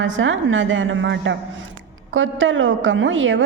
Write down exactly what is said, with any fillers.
నది అన్నమాట. కొత్త లోకము ఎవరు